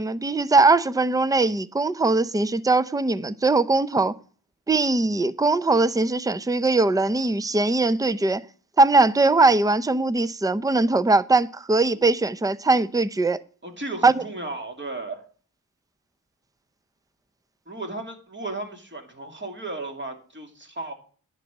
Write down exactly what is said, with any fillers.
你们必须在二十分钟内以公投的形式交出你们最后公投，并以公投的形式选出一个有能力与嫌疑人对决。他们俩对话已完成目的，死人不能投票，但可以被选出来参与对决。哦，这个很重要，对。如果他们如果他们选成皓月了的话，就操。